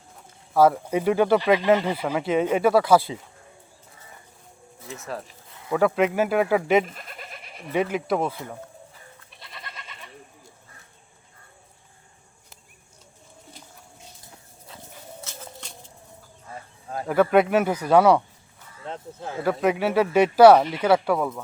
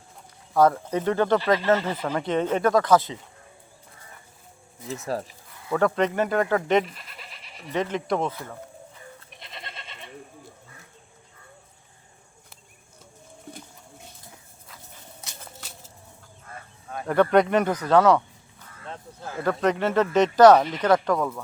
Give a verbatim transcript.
আর এই দুইটা তো প্রেগন্যান্ট হয়েছে নাকি? এটা তো খাসি। জি স্যার। ওটা প্রেগন্যান্টের একটা ডেট ডেট লিখতে বলছিলাম। এটা প্রেগন্যান্ট হয়েছে জানো? এটা প্রেগন্যান্টের ডেটটা লিখে রাখতে বলবা।